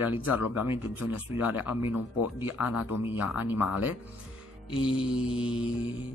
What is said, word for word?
realizzarlo ovviamente bisogna studiare almeno un po' di anatomia animale. E